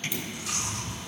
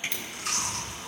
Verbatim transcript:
(no speech)